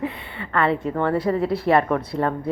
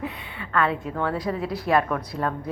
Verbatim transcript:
আর এই যে তোমাদের সাথে যেটা শেয়ার করছিলাম যে